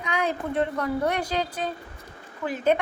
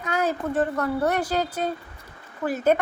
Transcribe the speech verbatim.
আয় পুজোর গন্ধ এসেছে, খুলতে